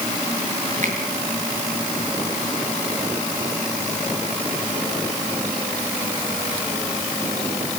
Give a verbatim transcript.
(no speech)